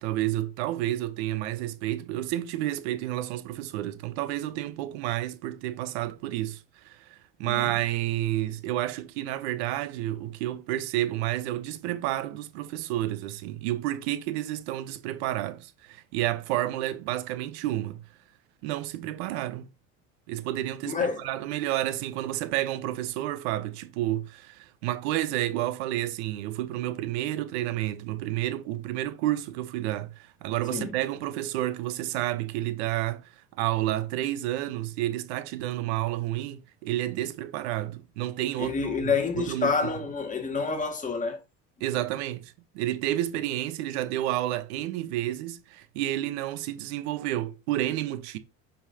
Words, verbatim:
Talvez eu, talvez eu tenha mais respeito. Eu sempre tive respeito em relação aos professores, então talvez eu tenha um pouco mais por ter passado por isso. Mas eu acho que, na verdade, o que eu percebo mais é o despreparo dos professores, assim, e o porquê que eles estão despreparados. E a fórmula é basicamente uma: não se prepararam. Eles poderiam ter se Mas, preparado melhor, assim, quando você pega um professor, Fábio, tipo, uma coisa é igual eu falei, assim, eu fui pro meu primeiro treinamento, meu primeiro, o primeiro curso que eu fui dar. Agora você sim. pega um professor que você sabe que ele dá aula há três anos e ele está te dando uma aula ruim, ele é despreparado. Não tem Ele, outro, ele ainda outro está, motivo. não, não- ele não avançou, né? Exatamente. Ele teve experiência, ele já deu aula N vezes e ele não se desenvolveu por N motivos.